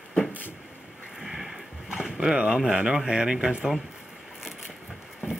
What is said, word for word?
Well, I'm här nu, här en stund.